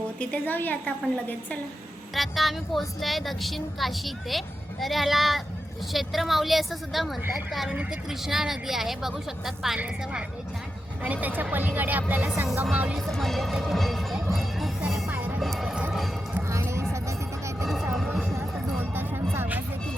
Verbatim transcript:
हो तिथे जाऊया आता आपण लगेच. चला तर आता आम्ही पोहोचलो आहे दक्षिण काशी इथे. तर ह्याला क्षेत्रमाऊली असं सुद्धा म्हणतात कारण इथे कृष्णा नदी आहे. बघू शकतात पाणी असं वाहते छान. आणि त्याच्या पलीकडे आपल्याला संगममाऊलीचं मंदिर देखील दिसतंय. खूप साऱ्या पायऱ्या दिसतात आणि सध्या तिथे काहीतरी चालू असणार तर ढोल ताशांचा आवाज देखील